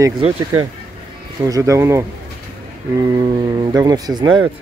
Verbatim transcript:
Экзотика, это уже давно, давно все знают.